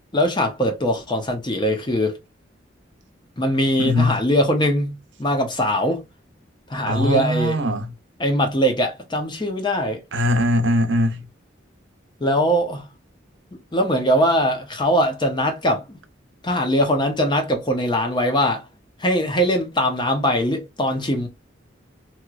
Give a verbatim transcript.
แล้วฉากเปิดตัวของซันจิเลยคือมันมีอือฮึทหารเรือคนหนึ่งมากับสาวทหารอ๋อเรือไอ้ไอ้หมัดเหล็กอะจำชื่อไม่ได้อ่าอ่าอ่าอ่าแล้วแล้วเหมือนกับว่าเขาอะจะนัดกับทหารเรือคนนั้นจะนัดกับคนในร้านไว้ว่าให้ให้เล่นตามน้ำไปตอนชิม